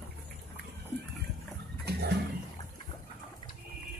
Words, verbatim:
(no speech)